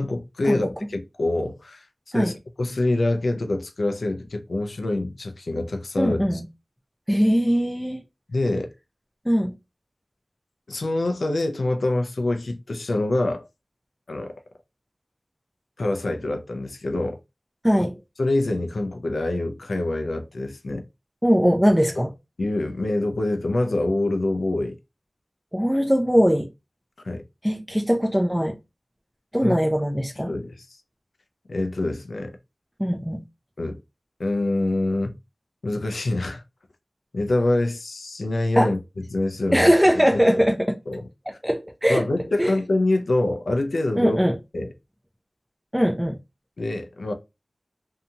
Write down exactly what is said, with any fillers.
韓国映画って韓国。結構、そういうサはい。イコスリラー系とか作らせると結構面白い作品がたくさんあるんです。うんうん。ええで、うん。その中でたまたますごいヒットしたのが、あの、パラサイトだったんですけど、はい。それ以前に韓国でああいう界隈があってですね、おうおう、何ですか？有名どころで言うと、まずはオールドボーイ。オールドボーイ。はい。え、聞いたことない。どこれ面んな映画なんですか？白いです。えっとですね、うんうう、うーん、難しいな。ネタバレしないん。ようあ、に説明するのは難しいんですけど、まあ、めっちゃ簡単に言うと、ある程度うんグロくうて、ん。うんうで、まあ、